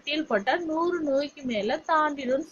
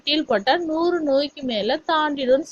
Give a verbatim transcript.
கீழ்பட்ட நூறு நோய்க்கு மேல தாண்டிடும்